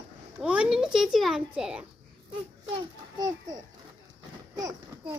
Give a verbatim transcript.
ഓനൊന്ന് ചേച്ചി കാണിച്ചു തരാം.